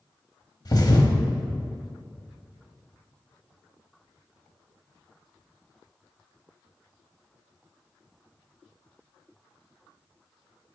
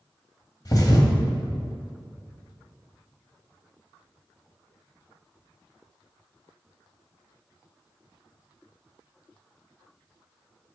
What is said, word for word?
(no speech)